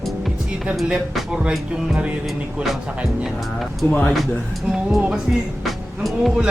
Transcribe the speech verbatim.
It's either left or right yung naririnig ko lang sa kanya. Ah, kumayod ah. Oo, kasi nung uulan,